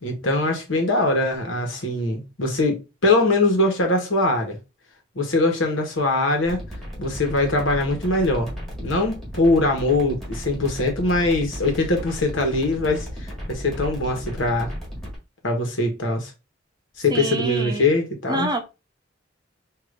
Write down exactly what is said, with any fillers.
Então, eu acho bem da hora, assim, você pelo menos gostar da sua área. Você gostando da sua área, você vai trabalhar muito melhor. Não por amor cem por cento, mas oitenta por cento ali vai, vai ser tão bom assim pra, pra você e tal. Você pensa do mesmo Sim. jeito e tal? Não,